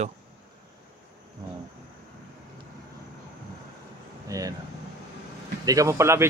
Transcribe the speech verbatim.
Oh. Ayan. Hindi ka mo pala